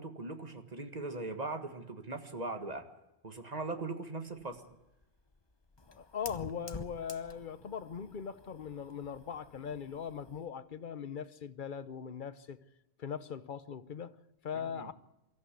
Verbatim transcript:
انتوا كلكم شاطرين كده زي بعض، فانتوا بتنافسوا بعض بقى، وسبحان الله كلكم في نفس الفصل. اه هو هو يعتبر ممكن اكتر من من اربعه كمان، اللي هو مجموعه كده من نفس البلد ومن نفس في نفس الفصل وكده. ف مم.